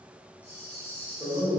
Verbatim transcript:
So